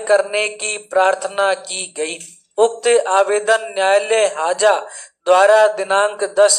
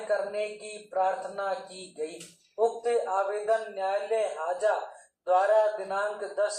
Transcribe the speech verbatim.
करने की प्रार्थना की गई। उक्त आवेदन न्यायालय हाजा द्वारा दिनांक दस